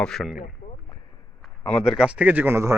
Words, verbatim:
Option নেই। আমাদের কাছ থেকে যে কোনো ধরনের